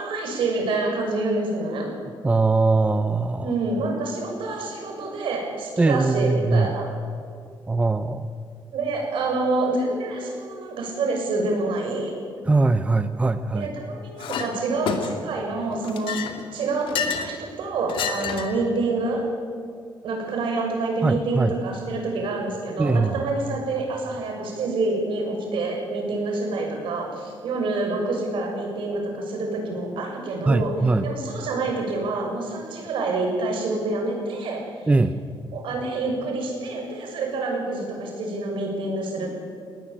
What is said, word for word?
いしみたいな感じで言うんですよね。うああ、ん、なんか仕事は仕事で好ええ、えきだし、みたいな。え、ええ、あで、あの、全然そんななんかストレスでもない。あ、はい、はい、はい、はで、い。たまになんか違う世界の、その、違うところの人と、あの、ミーティング、なんかクライアントがいてはい、ミーティングはい。とかしてる時があるんですけど、なんかたまにええ、そうやって朝早くしちじに起きてミーティングしてたりとか、夜ろくじからミーティングとかする時もあるけはい、ど、はい。でもそうじゃない時は、もうさんじぐらいで一回仕事辞めて、ええ。おあで、ゆっくりして、で、それからろくじとかしちじのミーティングする